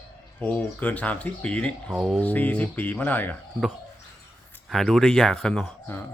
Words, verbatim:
โอ้เกินสามสิบปีนี่โอ้สี่สิบปีมาได้กะหาดูได้ยากกันเนาะ